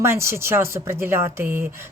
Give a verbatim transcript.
менше часу приділяти